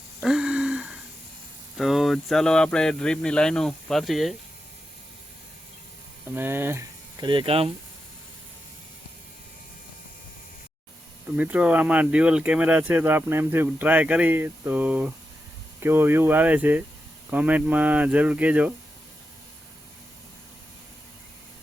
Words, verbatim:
તો ચાલો આપણે ડ્રીપની લાઈનો પાથરીએ અને કરીએ કામ. તો મિત્રો આમાં ડ્યુઅલ કેમેરા છે, તો આપણે એમથી ટ્રાય કરી તો કેવો વ્યૂ આવે છે કોમેન્ટમાં જરૂર કહેજો.